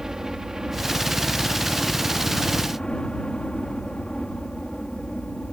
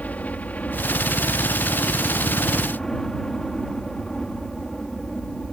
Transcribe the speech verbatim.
(no speech)